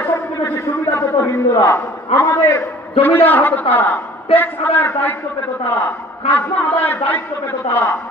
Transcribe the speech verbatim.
সবচেয়ে বেশি সুবিধা পেত হিন্দুরা, আমাদের জমিদার হতো তারা, ট্যাক্স আদায়ের দায়িত্ব পেত তারা, খাজনা আদায়ের দায়িত্ব পেত তারা।